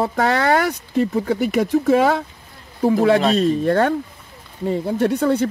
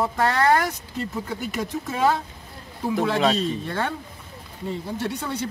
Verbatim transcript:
tes di boot ketiga juga tumbuh, tumbuh lagi, lagi ya kan. Nih kan jadi selisih